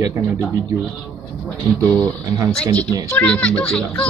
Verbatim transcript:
dia akan ada video untuk enhancekan dia punya experience membaca lah.